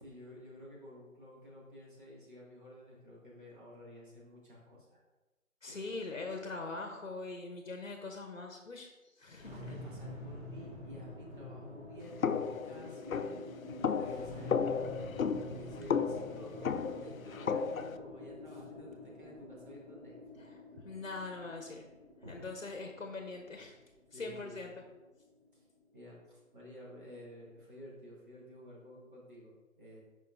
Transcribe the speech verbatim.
Y yo, yo creo que con un clon que lo piense y siga mis órdenes, creo que me ahorraría hacer muchas cosas. Sí, el trabajo y millones de cosas más. Uy. Pasar por mí y a mi trabajo bien, nada, no me va a decir. Entonces es conveniente, cien por ciento. Mira, María, eh, fue divertido, fue divertido jugar contigo. Eh,